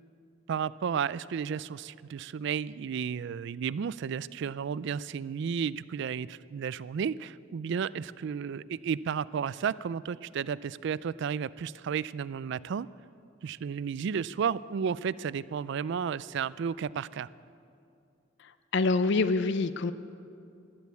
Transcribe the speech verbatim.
Par rapport à est-ce que déjà son cycle de sommeil, il est, heu, il est bon? C'est-à-dire est-ce qu'il fait vraiment bien ses nuits et du coup il a toute la journée? Ou bien est-ce que et et par rapport à ça, comment toi tu t'adaptes? Est-ce que là, toi, tu arrives à plus travailler finalement le matin, plus le midi, le soir ou en fait ça dépend vraiment, heu, c'est un peu au cas par cas? Alors oui, oui, oui,